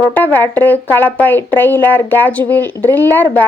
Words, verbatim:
rotavator, கலப்பை, trailer, gauge wheel, driller,